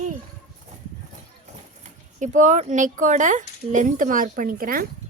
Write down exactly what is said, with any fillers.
இப்போது நெக்கோட length mark பண்ணிக்கிறேன்.